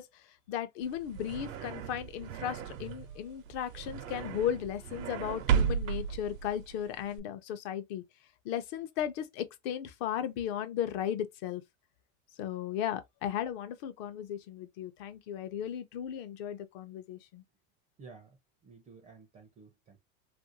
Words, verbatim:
that even brief confined infrastru- in, interactions can hold lessons about human nature, culture, and uh, society, lessons that just extend far beyond the ride itself. So yeah, I had a wonderful conversation with you. Thank you. I really truly enjoyed the conversation. Yeah, me too. And thank you. Thank